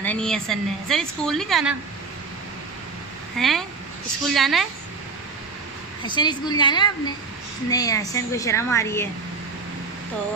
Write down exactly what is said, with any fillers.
नहीं है सन ने। सर स्कूल नहीं जाना है? स्कूल जाना है हसन? स्कूल जाना है आपने? नहीं हसन को शर्म आ रही है। तो